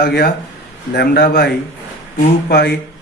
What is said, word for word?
आ गया lambda by two pi